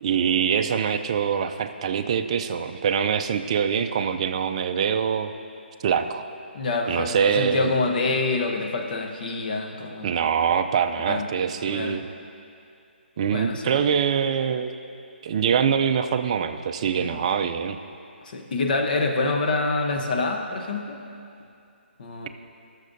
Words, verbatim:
Y eso me ha hecho bajar caleta de peso, pero no me he sentido bien, como que no me veo flaco. Ya, No perfecto. No he sentido como sé, débil o que te falta energía, como... no, para nada, Bueno, estoy bueno, así. bueno, mm, sí. Creo que llegando a mi mejor momento, así que no, bien. Sí. ¿Y qué tal? ¿Eres bueno para la ensalada, por ejemplo? Mm.